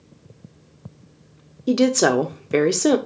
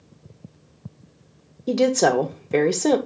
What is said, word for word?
He did so, very soon.